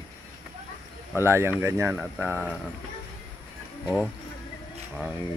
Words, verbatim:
Malayang ganyan at uh, oh, ang